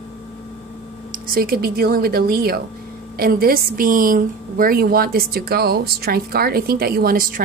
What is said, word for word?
So you could be dealing with a Leo. And this being where you want this to go, Strength card, I think that you want to strength